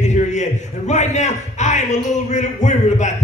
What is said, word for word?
here yet. And right now, I am a little bit worried about